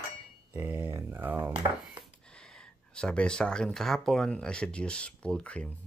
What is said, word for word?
Then, um, sabi sa akin kahapon, I should use full cream.